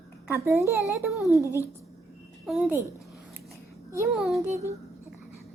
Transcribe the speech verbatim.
കപ്പലണ്ടി അല്ല, ഇത് മുന്തിരി. മുന്തിരി ഈ മുന്തിരി